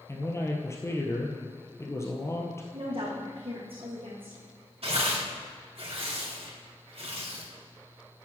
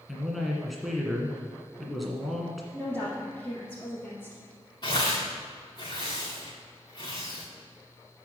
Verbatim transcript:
And when I had persuaded her, it was a long time. No doubt her appearance was against